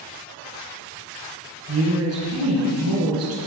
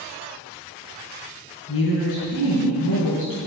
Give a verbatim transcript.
Viewers viewing most